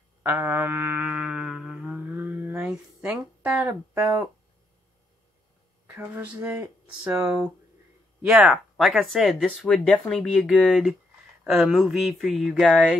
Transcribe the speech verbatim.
Um, I think that about covers it. So, yeah, like I said, this would definitely be a good uh, movie for you guys.